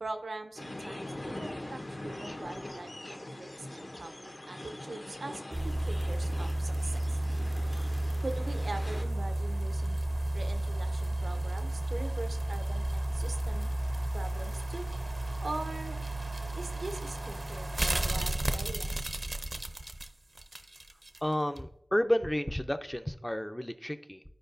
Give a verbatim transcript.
programs and science that actually provide life confidence, income, and attitudes as indicators of success. Could we ever imagine using reintroduction programs to reverse urban ecosystem problems too? Or is this strictly for wildlife? Um, urban reintroductions are really tricky.